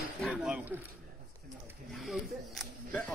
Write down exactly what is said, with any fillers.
Close it.